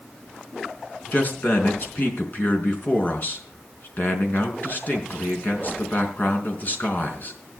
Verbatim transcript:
Just then its peak appeared before us, standing out distinctly against the background of the skies.